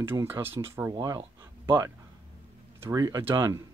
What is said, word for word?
Been doing customs for a while, but three are done.